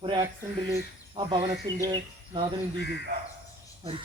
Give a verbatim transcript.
ഒരു ആക്സിഡൻറ്റിൽ ആ ഭവനത്തിൻ്റെ നാഥൻ എന്ത് ചെയ്തു?